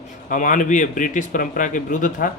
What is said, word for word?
अमानवीय ब्रिटिश परंपरा के विरुद्ध था